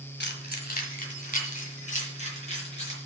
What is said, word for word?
(no speech)